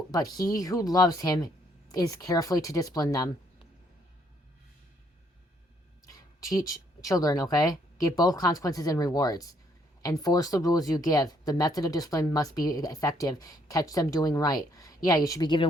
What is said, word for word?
but he who loves him is carefully to discipline them. Teach children, okay? Give both consequences and rewards. Enforce the rules you give. The method of discipline must be effective. Catch them doing right. Yeah, you should be giving